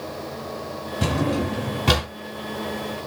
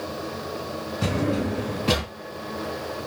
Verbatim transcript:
(no speech)